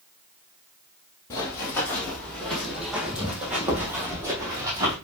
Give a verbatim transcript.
(no speech)